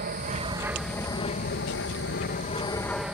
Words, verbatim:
(no speech)